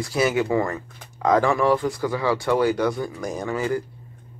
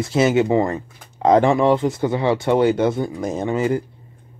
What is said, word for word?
can get boring. I don't know if it's because of how Toei does it and they animate it,